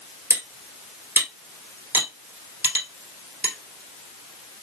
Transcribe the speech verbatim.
(no speech)